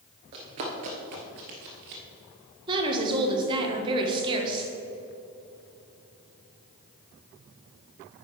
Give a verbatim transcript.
Ladders as old as that are very scarce.